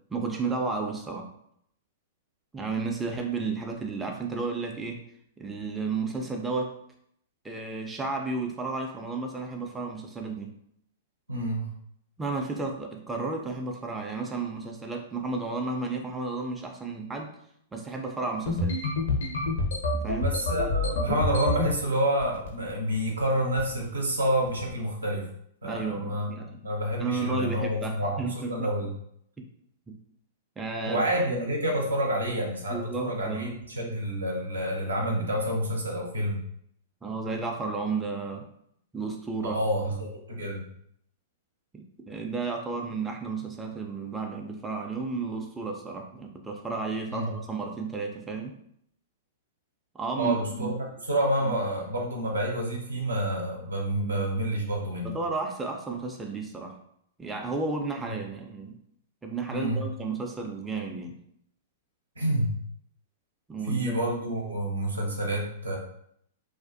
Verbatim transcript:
ما كنتش مدوع قوي الصراحه. يعني من الناس اللي بحب الحاجات اللي عارف انت اللي هو يقول لك ايه، المسلسل دوت آه، شعبي ويتفرج عليه في رمضان، بس انا احب اتفرج على المسلسلات دي امم. مهما الفكره اتكررت احب اتفرج عليها. يعني مثلا مسلسلات محمد رمضان مهما يكن محمد رمضان مش احسن حد، بس احب اتفرج على مسلسلاته. فاهم؟ بس محمد رمضان بحس اللي هو بيكرر نفس القصة بشكل مختلف. فاهم؟ ايوه ما ما انا من بحبش النوع اللي الموضوع بيحبها. بصراحة، خصوصا لو هو آه، عادي انا كده كده بتفرج عليه، يعني ساعات بتفرج بالظبط. عليه تشد ال- ال- العمل بتاعه سواء مسلسل او فيلم. اه زي جعفر العمدة، الأسطورة. اه بالظبط كده. ده يعتبر من أحلى المسلسلات اللي الواحد بيحب يتفرج عليهم، الأسطورة الصراحة. يعني كنت بتفرج عليه فترة مم. مثلا مرتين تلاتة. فاهم؟ اه اه من الاسطوره بسرعه ما برضه ما بعيد وازيد فيه ما ما ما بملش برضه منه. يعتبر أحسن أحسن مسلسل ليه الصراحة. يعني هو وابن حلال يعني. ابن حلال ده كان مسلسل جامد يعني. في وده برضه مسلسلات